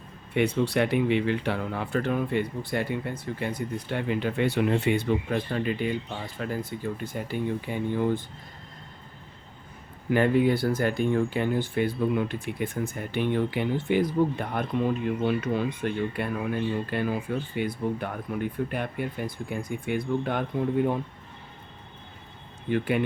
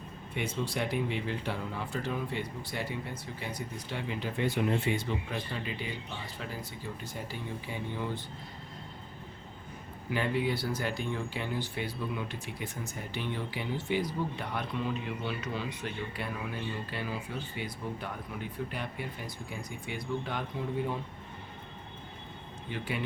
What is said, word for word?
Facebook setting we will turn on. After turn on Facebook setting, friends, you can see this type interface on your Facebook. Personal detail, password and security setting you can use. Navigation setting you can use. Facebook notification setting you can use. Facebook dark mode you want to on, so you can on and you can off your Facebook dark mode. If you tap here, friends, you can see Facebook dark mode will on. You can